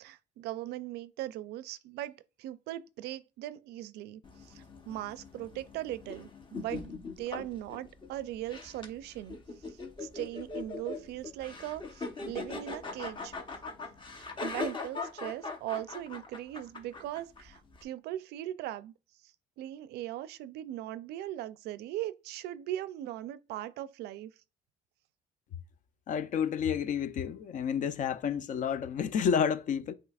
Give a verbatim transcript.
Government make the rules, but people break them easily. Mask protect a little, but they are not a real solution. Staying indoor feels like a living in a cage. Mental stress also increase because people feel trapped. Clean air should be not be a luxury, it should be a normal part of life. I totally agree with you. I mean, this happens a lot with a lot of people.